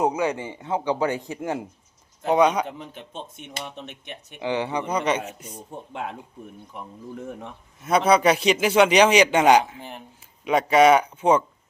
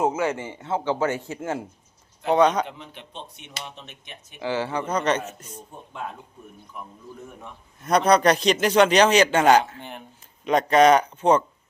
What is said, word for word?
ลูกเลยนี่เฮาก็บ่ได้คิดเงินเพราะว่ามันกับพวกซีนฮอต้องได้แกะเช็คเออเฮาเฮาก็พวกบ้าลูกปืนของลูเลอร์เนาะเฮาเฮาก็คิดในส่วนที่เฮาเฮ็ดนั่นแหละแม่นแล้วก็พวก